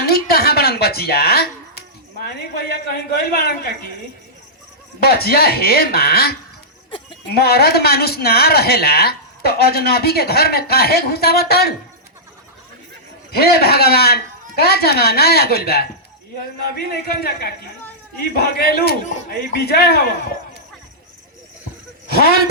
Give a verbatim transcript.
मानिक कहाँ बनन बचिया? मानिक भैया कहीं गइल बाड़न काकी। बचिया हे माँ, मर्द मानुष ना रहेला तो अजनबी के घर में काहे घुसावत तारू? हे भगवान, का जमाना आ गइल बा। ई अजनबी नहीं कन जा काकी, ई भगेलू, ई विजय हवा। हम